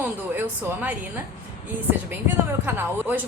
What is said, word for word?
Todo mundo, eu sou a Marina e seja bem-vindo ao meu canal. Hoje